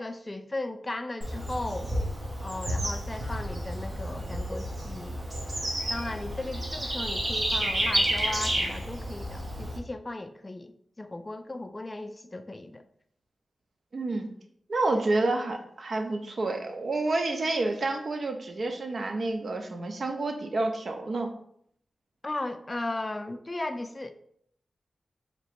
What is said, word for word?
这个水分干了之后，哦，然后再放你的那个干锅鸡。当然，你这个这个时候你可以放辣椒啊，什么都可以的，就提前放也可以，就火锅跟火锅酿一起都可以的。嗯，那我觉得还还不错哎，我我以前以为干锅就直接是拿那个什么香锅底料调呢。啊，嗯，对呀、你是